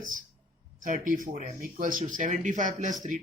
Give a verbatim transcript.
thirty-four m equals to seventy-five plus three